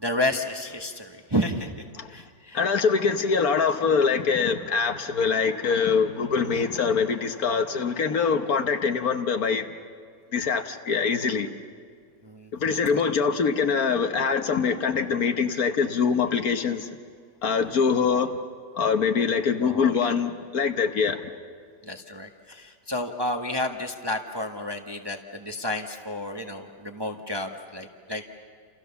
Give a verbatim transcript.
The rest is history. And also we can see a lot of uh, like uh, apps uh, like uh, Google Meets or maybe Discord. So we can uh, contact anyone by, by these apps, yeah, easily. If it is a remote job, so we can uh, add some uh, conduct the meetings like uh, Zoom applications, uh, Zoho, or maybe like a Google One, like that. Yeah. That's correct. So uh, we have this platform already that that designs for you know remote jobs like like